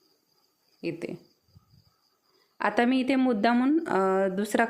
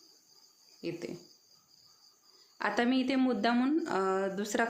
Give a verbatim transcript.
इथे. आता मी इथे मुद्दामून दुसरा